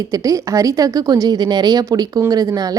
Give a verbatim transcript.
சேர்த்துட்டு ஹரிதாக்கு கொஞ்சம் இது நிறையா பிடிக்குங்கிறதுனால